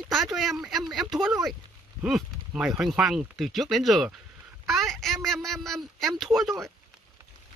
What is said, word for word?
Tha cho em, em em thua rồi. Hừ, mày hoành hoang từ trước đến giờ. À, em em em em em thua rồi.